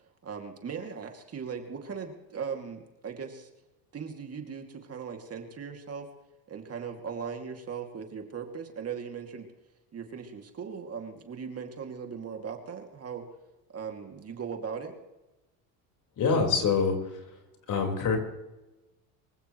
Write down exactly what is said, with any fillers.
Um, may I ask you, like, what kind of, um, I guess, things do you do to kind of like center yourself and kind of align yourself with your purpose? I know that you mentioned you're finishing school. Um, would you mind telling me a little bit more about that? How um, you go about it? Yeah, so um, current